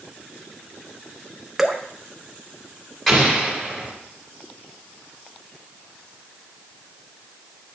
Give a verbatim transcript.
(no speech)